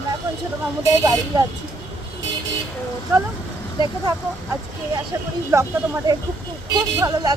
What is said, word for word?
এখন ছোটো মামুদের বাড়ি যাচ্ছি, তো চলো দেখে থাকো। আজকে আশা করি ব্লগটা তোমাদের খুব খুব খুব ভালো লাগবে।